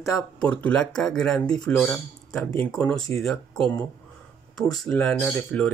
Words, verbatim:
Esta portulaca grandiflora, también conocida como porcelana de flores,